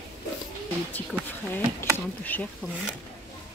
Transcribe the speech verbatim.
Les petits coffrets qui sont un peu chers quand même.